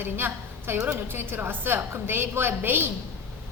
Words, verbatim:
자, 이런 요청이 들어왔어요. 그럼 네이버의 메인